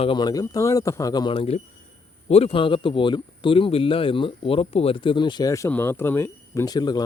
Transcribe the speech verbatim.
ഭാഗമാണെങ്കിലും താഴത്തെ ഭാഗമാണെങ്കിലും ഒരു ഭാഗത്ത് പോലും തുരുമ്പില്ല എന്ന് ഉറപ്പ് വരുത്തിയതിന് ശേഷം മാത്രമേ വിൻഷീൽഡ് ഗ്ലാസ്